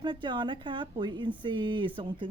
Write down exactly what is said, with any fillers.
หน้าจอนะคะปุ๋ยอินทรีย์ส่งถึง